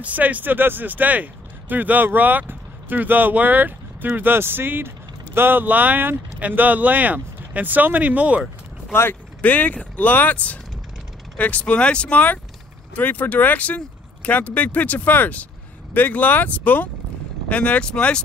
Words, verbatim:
Say still does to this day. Through the rock, through the word, through the seed, the lion, and the lamb. And so many more. Like big, lots, exclamation mark, three for direction. Count the big picture first. Big lots, boom, and the exclamation